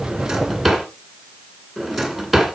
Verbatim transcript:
(no speech)